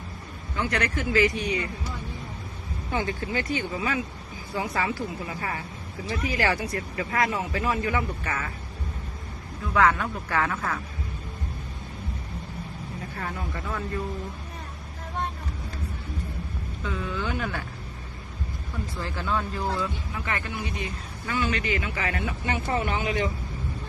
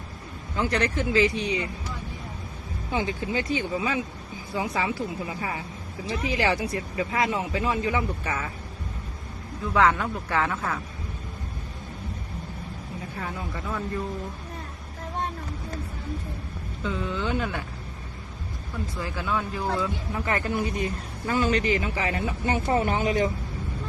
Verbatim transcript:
น้องจะได้ขึ้นเวทีน้องจะขึ้นเวทีกับประมาณสองสามถุ่มพลค่ะขึ้นเวทีแล้วจังเสียเดี๋ยวพาน้องไปนอนอยู่ลำลูกกาอยู่บ้านลำลูกกาเนาะค่ะนี่นะคะน้องก็นอนอยู่เออนั่นแหละคนสวยก็นอนอยู่น้องกายก็นั่งดีๆนั่งนั่งดีๆน้องกายนั้นนั่งเฝ้าน้องเร็วๆ